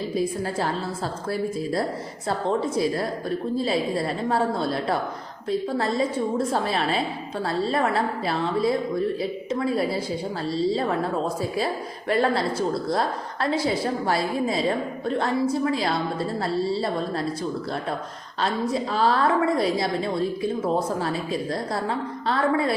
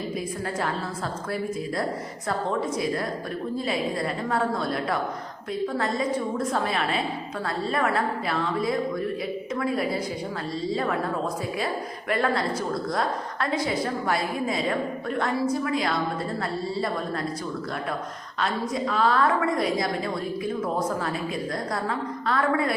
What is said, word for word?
Please എൻ്റെ channel ഒന്ന് subscribe ചെയ്ത് സപ്പോർട്ട് ചെയ്ത് ഒരു കുഞ്ഞു ലൈക്ക് തരാനും മറന്നുപോലെ കേട്ടോ. അപ്പോൾ ഇപ്പോൾ നല്ല ചൂട് സമയമാണ്. ഇപ്പോൾ നല്ലവണ്ണം രാവിലെ ഒരു എട്ട് മണി കഴിഞ്ഞതിന് ശേഷം നല്ലവണ്ണം റോസയ്ക്ക് വെള്ളം നനച്ചു കൊടുക്കുക. അതിനുശേഷം വൈകുന്നേരം ഒരു അഞ്ച് മണിയാകുമ്പോഴത്തേന് നല്ലപോലെ നനച്ചു കൊടുക്കുക കേട്ടോ. അഞ്ച് ആറ് മണി കഴിഞ്ഞാൽ പിന്നെ ഒരിക്കലും റോസ നനയ്ക്കരുത്. കാരണം ആറ് മണി